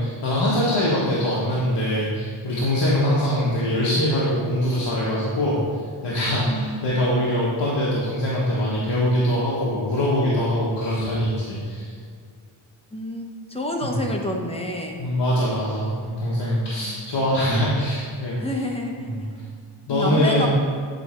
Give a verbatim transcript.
나는 한 살 차이밖에 더 안 나는데 우리 동생은 항상 되게 열심히 살고 공부도 잘해가지고 내가 내가 오히려 어떤 데도 동생한테 많이 배우기도 하고 물어보기도 하고 그런 편이지. 음, 좋은 동생을 뒀네. 음, 맞아 맞아. 동생 좋아. 네. 너는